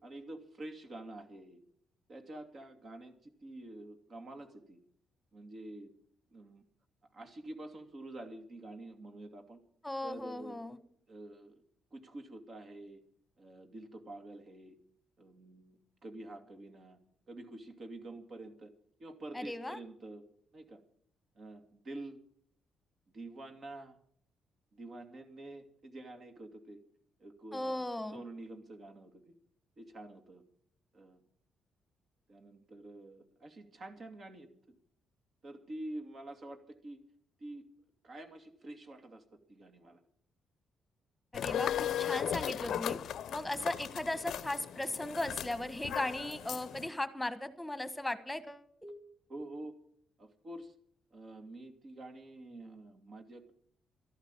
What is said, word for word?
आणि एकदम फ्रेश गाणं आहे. त्याच्या त्या गाण्याची ती कमालच आहे ती. म्हणजे आशिकीपासून सुरू झालेली ती गाणी म्हणूयात आपण. हो, तर हो, हो. अ, कुछ कुछ होता है, अ, दिल तो पागल है, अ, कभी हां कभी ना, कभी खुशी कभी गम पर्यंत किंवा अरे वाह! परदेसपर्यंत नाही का? अ, दिल दीवाना दीवाने ने ते जे गाणं एक होतं ते अ, को सोनू हो. निगमचं गाणं होतं ते. ते छान होतं. अ, त्यानंतर अ, अशी छान-छान गाणी आहेत. तर ती मला असं वाटतं, की ती कायम अशी फ्रेश वाटत असतात ती गाणी मला. अरे वाह! खूप छान सांगितलं तुम्ही. मग असं एखादा असा खास प्रसंग असल्यावर हे गाणी अ, कधी हाक मारतात तुम्हाला असं वाटलंय का? हो, हो. Of course. अ, मी ती गाणी अ, माझ्या